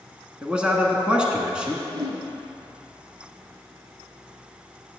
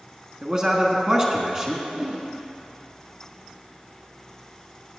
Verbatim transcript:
It was out of the question I shoot.